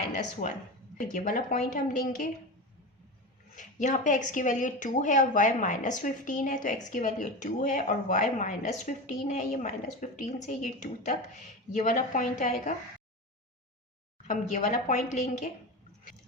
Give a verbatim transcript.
Minus one. तो ये वाला पॉइंट हम लेंगे। यहाँ पे x की वैल्यू टू है और y माइनस फिफ्टीन है, तो x की वैल्यू टू है और y माइनस फिफ्टीन है। ये माइनस फिफ्टीन से ये टू तक ये वाला पॉइंट आएगा, हम ये वाला पॉइंट लेंगे।